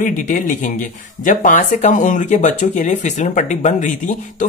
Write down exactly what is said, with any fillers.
Detail लिखेंगे। जब पांच से कम उम्र के बच्चों के लिए फिसलन पट्टी बन रही थी तो